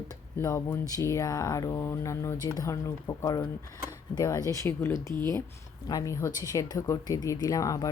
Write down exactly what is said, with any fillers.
লবণ, জিরা আরও অন্যান্য যে ধরনের উপকরণ দেওয়া যায় সেগুলো দিয়ে আমি হচ্ছে সেদ্ধ করতে দিয়ে দিলাম। আবার